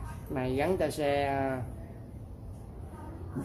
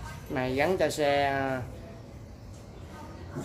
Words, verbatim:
Này gắn cho xe